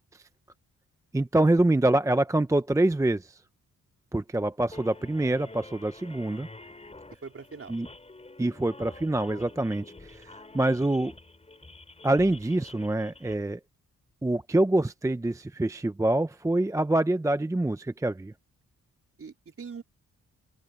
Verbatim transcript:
Então, resumindo, ela, ela cantou três vezes, porque ela passou da primeira, passou da segunda. E foi para a final. E, e foi para a final, exatamente. Mas, o, além disso, não é, é, o que eu gostei desse festival foi a variedade de música que havia. E, e tem um